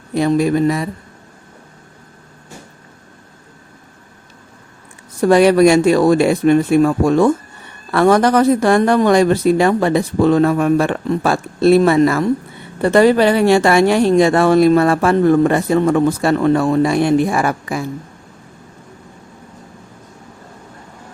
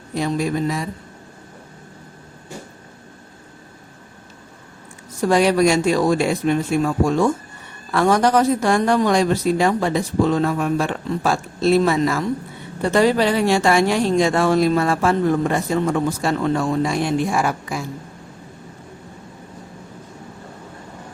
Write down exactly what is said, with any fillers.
yang B benar. Sebagai pengganti U U D S seribu sembilan ratus lima puluh, anggota konstituante mulai bersidang pada sepuluh November empat ratus lima puluh enam, tetapi pada kenyataannya hingga tahun lima puluh delapan belum berhasil merumuskan undang-undang yang diharapkan.